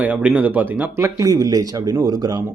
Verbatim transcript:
அப்படின்னு வந்து பார்த்தீங்கன்னா பிளக்லி வில்லேஜ் அப்படின்னு ஒரு கிராமம்.